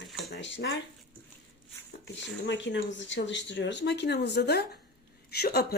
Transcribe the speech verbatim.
arkadaşlar. Bakın şimdi makinamızı çalıştırıyoruz. Makinamızda da şu aparatı